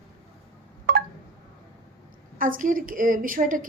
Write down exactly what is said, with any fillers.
আজকের বিষয়টা